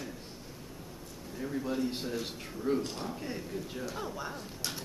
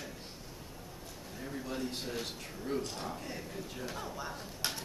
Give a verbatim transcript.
Everybody says true. Okay, good job. Oh, wow.